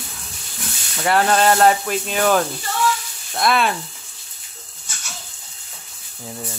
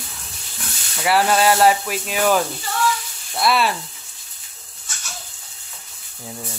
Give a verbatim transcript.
Magkano na kaya life weight ngayon? Saan? Ayan, ayan.